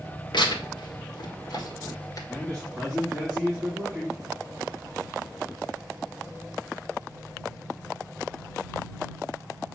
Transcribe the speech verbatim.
And his cousin Tennessee has been working.